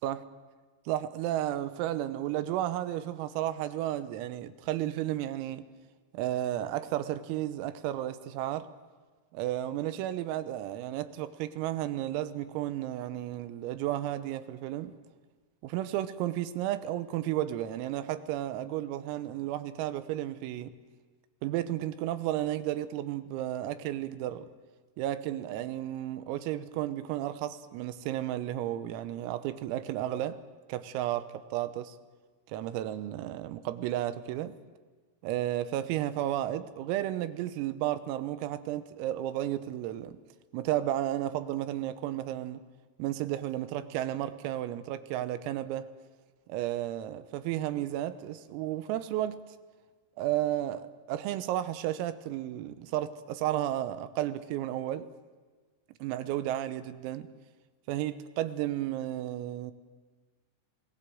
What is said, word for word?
صح صح. لا فعلا، والاجواء هذه اشوفها صراحة اجواء يعني تخلي الفيلم يعني آه، اكثر تركيز، اكثر استشعار. آه، ومن الاشياء اللي بعد آه، يعني اتفق فيك معها انه لازم يكون يعني الاجواء هادية في الفيلم، وفي نفس الوقت يكون في سناك او يكون في وجبة. يعني انا حتى اقول بعض الاحيان ان الواحد يتابع فيلم في في البيت ممكن تكون افضل، انه يقدر يطلب اكل، يقدر ياكل. يعني اول شيء بتكون بيكون ارخص من السينما، اللي هو يعني يعطيك الاكل اغلى، كبشار كبطاطس كمثلا آه، مقبلات وكذا. آه، ففيها فوائد. وغير انك قلت للبارتنر، ممكن حتى انت آه، وضعية ال- المتابعة. انا افضل مثلا انه يكون مثلا منسدح، ولا متركي على مركة، ولا متركي على كنبة. آه، ففيها ميزات. وفي نفس الوقت آه، الحين صراحة الشاشات ال- صارت أسعارها أقل بكثير من أول، مع جودة عالية جدا. فهي تقدم آه،